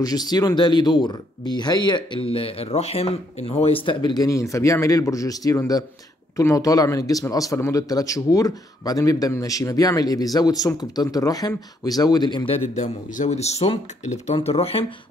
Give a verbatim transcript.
البروجستيرون ده ليه دور، بيهيئ الرحم ان هو يستقبل جنين. فبيعمل ايه البروجستيرون ده؟ طول ما هو طالع من الجسم الاصفر لمده ثلاث شهور وبعدين بيبدا من المشيمه، بيعمل ايه؟ بيزود سمك بطانه الرحم ويزود الامداد الدموي، يزود السمك اللي بطانه الرحم